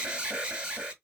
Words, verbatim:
(no speech)